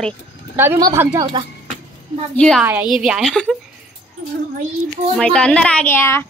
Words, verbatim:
रवि मैं भाग जाओगा। ये आया, ये भी आया। मैं तो अंदर आ गया।